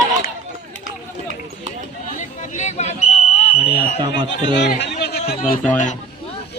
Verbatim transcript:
आणि आता मात्र सिंगल पॉइंट